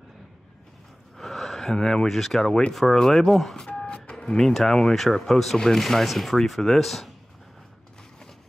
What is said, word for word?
And then we just gotta wait for our label. In the meantime, we'll make sure our postal bin's nice and free for this.